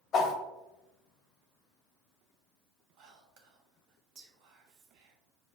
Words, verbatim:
Welcome to our fair.